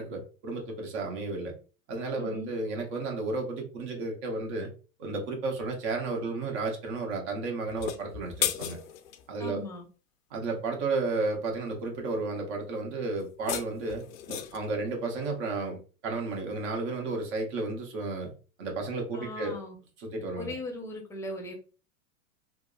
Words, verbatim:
எனக்கு குடும்பத்தில பெருசா அமையவில்ல. அதனால வந்து எனக்கு வந்து அந்த உறவ பத்தி புரிஞ்சுக்கிறதுக்கே வந்து இந்த குறிப்பா சொன்னா சேரன் அவர்களும், ராஜ்கிரனும் ஒரு தந்தை மகனா ஒரு படத்துல நடிச்சிருப்பாங்க. அதுல ஆமா. அதுல படத்தோட பார்த்தீங்கன்னா, அந்த குறிப்பிட்ட ஒரு அந்த படத்துல வந்து பாடல் வந்து அவங்க ரெண்டு பசங்க அப்புறம் கணவன், மனைவி இவங்க நாலு பேரும் வந்து ஒரு சைக்கிள்ல வந்து சு அந்த பசங்கள ஆ. கூட்டிட்டு சுத்திட்டு வருவாங்க. ஒரே ஒரு ஊருக்குள்ள ஒரே